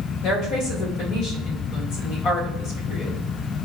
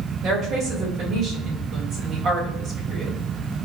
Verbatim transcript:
There are traces of Venetian influence in the art of this period.